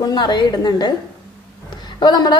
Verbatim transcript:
Spoon നിറയെ ഇടുന്നുണ്ട്. അപ്പോൾ നമ്മുടെ